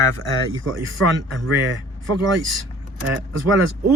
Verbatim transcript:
have uh, you've got your front and rear fog lights, uh, as well as all